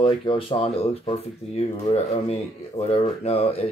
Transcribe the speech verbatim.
like, oh, Sean, it looks perfect to you. I mean, whatever. No, it